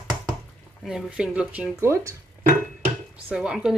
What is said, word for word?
and everything looking good. So what I'm going